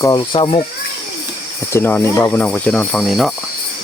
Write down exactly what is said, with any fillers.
ก็ลูกสาวมุกจะนอนนี่บ่าวน้องก็จะนอนฝั่งนี้เนาะ